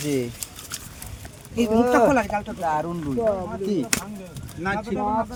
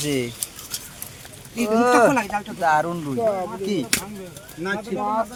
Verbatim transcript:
জি এই রূপটা খোলা জালটা দারুণ রুই কি না ছিল